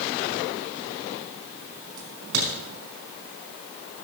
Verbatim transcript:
(no speech)